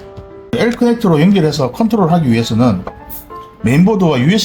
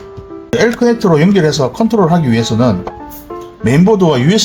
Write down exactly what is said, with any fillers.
L 커넥터로 연결해서 컨트롤하기 위해서는 메인보드와 유에스비